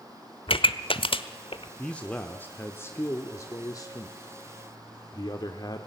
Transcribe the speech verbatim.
These lads had skill as well as strength. The other had